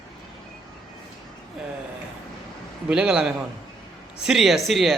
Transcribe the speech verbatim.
ভুলে গেলাম এখন সিরিয়াস সিরিয়াস